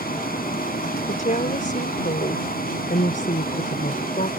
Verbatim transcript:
Put your receipt code and receive the black